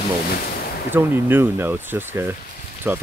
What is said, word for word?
moment. It's only noon now, it's just uh, twelve